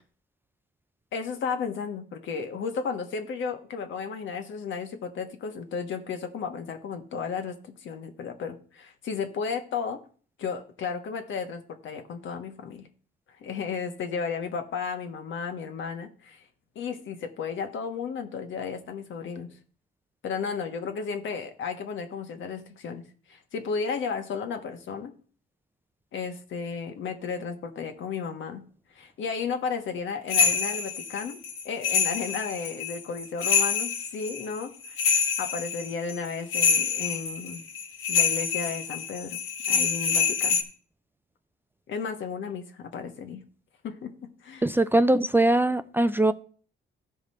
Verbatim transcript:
Eso estaba pensando, porque justo cuando siempre yo que me pongo a imaginar esos escenarios hipotéticos, entonces yo empiezo como a pensar como en todas las restricciones, ¿verdad? Pero si se puede todo, yo claro que me teletransportaría con toda mi familia. Este, llevaría a mi papá, a mi mamá, a mi hermana. Y si se puede ya todo el mundo, entonces ya ahí están mis sobrinos. Pero no, no, yo creo que siempre hay que poner como ciertas restricciones. Si pudiera llevar solo a una persona, este, me teletransportaría con mi mamá. Y ahí no aparecería en la, en la arena del Vaticano, eh, en la arena de- del Coliseo Romano, sí, ¿no? Aparecería de una vez en, en la iglesia de San Pedro, ahí en el Vaticano. Es más, en una misa aparecería. ¿Usted cuando fue a, a Roma